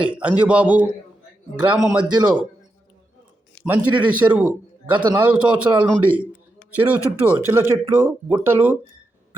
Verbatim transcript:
అంజిబాబు గ్రామ మధ్యలో మంచినీటి చెరువు గత నాలుగు సంవత్సరాల నుండి చెరువు చుట్టూ చిల్ల చెట్లు గుట్టలు